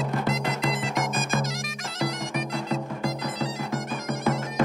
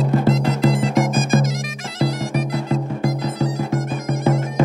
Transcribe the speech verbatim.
(no speech)